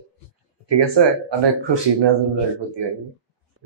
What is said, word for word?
ঠিক আছে, অনেক খুশি নাজমুলের প্রতি আমি।